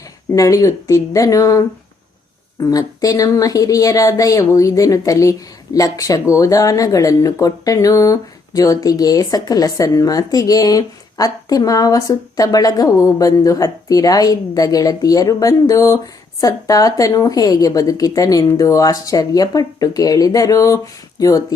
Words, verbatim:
ನಳಿಯುತ್ತಿದ್ದನು. ಮತ್ತೆ ನಮ್ಮ ಹಿರಿಯರ ದಯವು ಇದೆನ್ನುತ್ತಲಿ ಲಕ್ಷ ಗೋದಾನಗಳನ್ನು ಕೊಟ್ಟನು. ಜ್ಯೋತಿಗೆ ಸಕಲ ಸನ್ಮತಿಗೆ ಅತ್ತೆ ಮಾವ ಸುತ್ತ ಬಳಗವು ಬಂದು, ಹತ್ತಿರ ಇದ್ದ ಗೆಳತಿಯರು ಬಂದು ಸತ್ತಾತನು ಹೇಗೆ ಬದುಕಿತನೆಂದು ಆಶ್ಚರ್ಯಪಟ್ಟು ಕೇಳಿದರು. ಜ್ಯೋತಿ